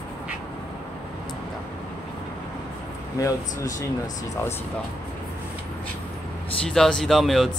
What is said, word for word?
没有自信的洗澡洗到，洗澡洗到没有自